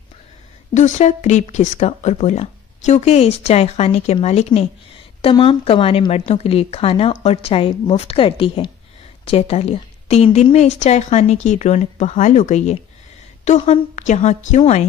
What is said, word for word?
दूसरा करीब खिसका और बोला, क्योंकि इस चाय खाने के मालिक ने तमाम कवाने मर्दों के लिए खाना और चाय मुफ्त कर दी है। चैतालिया, तीन दिन में इस चाय खाने की रौनक बहाल हो गई है, तो हम यहाँ क्यों आए